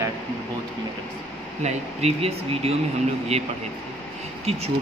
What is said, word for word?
बहुत matters. Like previous video में हम लोग ये पढ़े थे कि जो